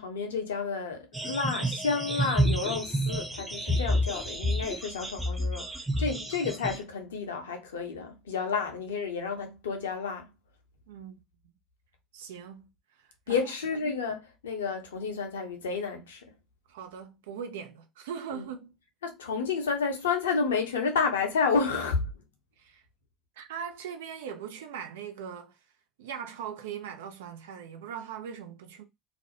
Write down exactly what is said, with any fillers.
旁边这家的辣香辣牛肉丝，它就是这样叫的，应该也是小炒黄牛肉。这这个菜是肯地道，还可以的，比较辣的，你可以也让它多加辣。嗯，行。别吃这个那个重庆酸菜鱼，贼难吃。好的，不会点的。那重庆酸菜酸菜都没，全是大白菜。我他这边也不去买那个亚超可以买到酸菜的，也不知道他为什么不去